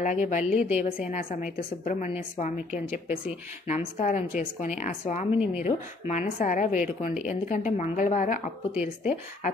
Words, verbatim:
అలాగే వల్లి దేవసేన సమేత సుబ్రహ్మణ్య స్వామికి అని చెప్పేసి నమస్కారం చేసుకొని ఆ స్వామిని మీరు మనసారా వేడుకోండి. ఎందుకంటే మంగళవారం అప్పు తీరిస్తే